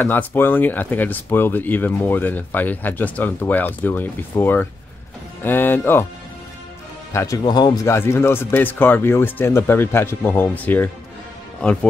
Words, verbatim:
I'm not spoiling it. I think I just spoiled it even more than if I had just done it the way I was doing it before. And, oh, Patrick Mahomes, guys. Even though it's a base card, we always stand up every Patrick Mahomes here. Unfortunately.